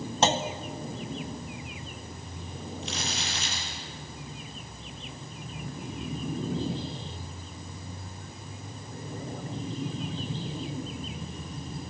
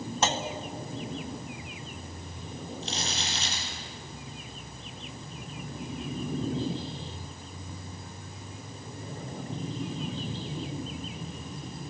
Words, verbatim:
(no speech)